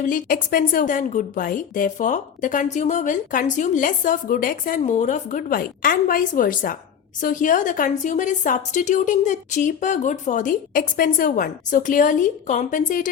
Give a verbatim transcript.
expensive than good Y. Therefore, the consumer will consume less of good X and more of good Y, and vice versa. So here the consumer is substituting the cheaper good for the expensive one. So clearly compensated